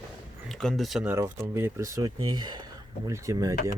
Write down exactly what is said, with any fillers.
Кондиціонер в автомобілі присутній, мультимедіа.